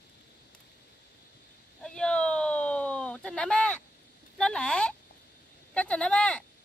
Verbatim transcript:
Ayo, Trinh Nam á, lên lại, các Trinh Nam á.